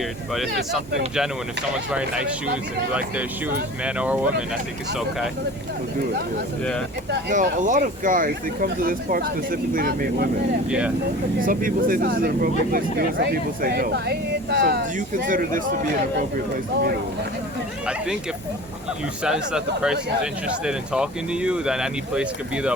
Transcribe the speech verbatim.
But if it's something genuine, if someone's wearing nice shoes and you like their shoes, man or woman, I think it's okay. We'll do it, yeah. yeah. Now, a lot of guys, they come to this park specifically to meet women. Yeah. Some people say this is an appropriate place to do it, some people say no. So do you consider this to be an appropriate place to meet a woman? I think if you sense that the person's interested in talking to you, then any place could be the